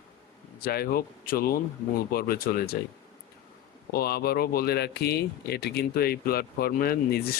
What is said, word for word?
যাই হোক, চলুন মূল পর্বে চলে যাই। ও আবারও বলে রাখি, এটি কিন্তু এই প্ল্যাটফর্মের নিজস্ব